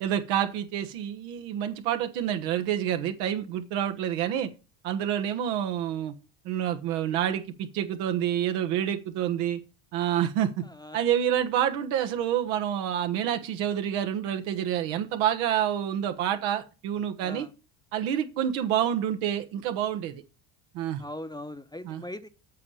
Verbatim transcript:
ఏదో కాపీ చేసి ఈ మంచి పాటొచ్చిందండి 'రవితేజ' గారిది. టైం గుర్తు రావట్లేదు గానీ, అందులోనేమో నాకు నాడికి పిచ్చెక్కుతోంది, ఏదో వేడెక్కుతోంది ఆహ్, ఆ! అని చెప్పి ఇలాంటి పాటుంటే అసలు మనం ఆ 'మీనాక్షి చౌదరి' గారును, 'రవితేజ' గారు ఎంత బాగా ఉందో పాట ట్యూను ఆ! కానీ, ఆ లిరిక్ కొంచెం బావుండుంటే ఇంకా బావుండేది. ఆ! అవునవును. అయితే ఆ! మైది